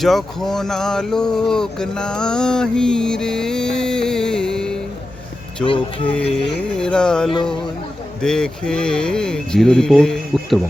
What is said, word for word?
যখন আলোক নাহি রে চোখের আলো দেখে। Bureau report, Uttarbanga.